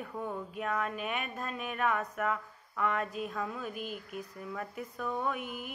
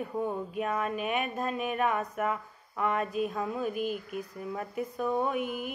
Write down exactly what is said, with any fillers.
हो ज्ञान धन रासा, आज हमरी किस्मत सोई।